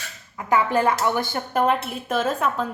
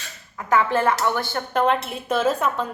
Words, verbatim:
आता आपल्याला आवश्यकता वाटली तरच आपण